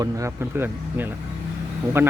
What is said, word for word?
คนนะครับเพื่อนๆเนี่ยแหละผมก็